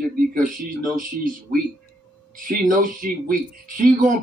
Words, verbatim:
because she knows she's weak. She knows she weak. She gonna